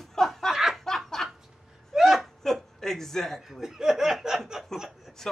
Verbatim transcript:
Exactly. So